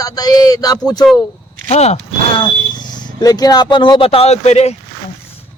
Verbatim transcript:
दादा ये ना पूछो। हाँ, हाँ। लेकिन अपन वो बताओ पेरे